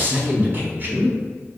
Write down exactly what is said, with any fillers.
Second occasion,